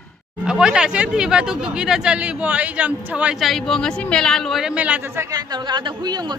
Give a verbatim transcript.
अखोई तासे थीबा तुक तुकी दा चली बो आई जम छवाई चाई बो ngasi मेला लोरे मेला जसा के दरगा दा हुई